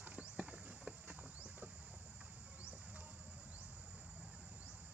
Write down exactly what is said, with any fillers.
(no speech)